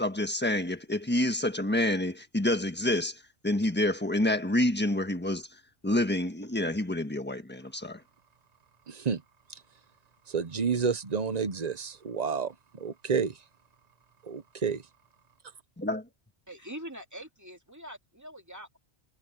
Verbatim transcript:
I'm just saying, if, if he is such a man, and he does exist, then he therefore, in that region where he was living, you know, he wouldn't be a white man. I'm sorry. So Jesus don't exist. Wow. Okay. Okay. Yeah. Hey, even an atheist, we are, you know what, y'all,